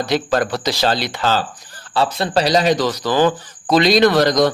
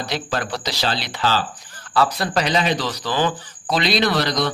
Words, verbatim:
अधिक प्रभुत्वशाली था। ऑप्शन पहला है दोस्तों कुलीन वर्ग